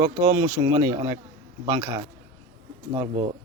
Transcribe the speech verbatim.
Waktu musuh mana anak bangka, narbo